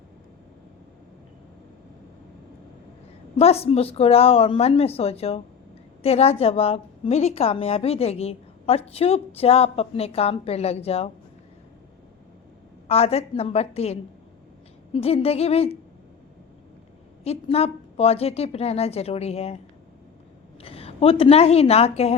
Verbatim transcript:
बस मुस्कुराओ और मन में सोचो, तेरा जवाब मेरी कामयाबी देगी और चुपचाप अपने काम पे लग जाओ। आदत नंबर तीन, ज़िंदगी में इतना पॉजिटिव रहना ज़रूरी है, उतना ही ना कह